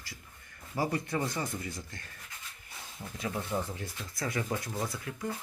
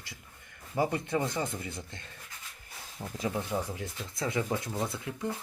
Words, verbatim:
Мабуть, треба зразу врізати. Мабуть, треба зразу врізати. Це вже, бачимо, закріпив.